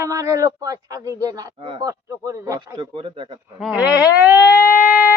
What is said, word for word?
আমার লোক পয়সা দিবে না, কষ্ট করে কষ্ট করে দেখাতে হবে।